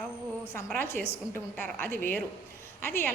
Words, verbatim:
సంబరాలు చేసుకుంటూ ఉంటారు, అది వేరు. అది